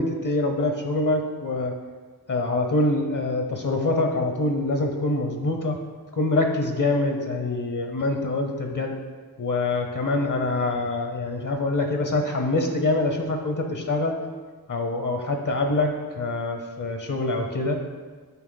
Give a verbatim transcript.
تتقي ربنا في شغلك، وعلى طول تصرفاتك على طول لازم تكون مظبوطة، تكون مركز جامد زي ما انت قلت بجد. وكمان انا يعني مش عارف اقول لك ايه، بس انا اتحمست جامد اشوفك وانت بتشتغل او او حتى قبلك في شغل او كده.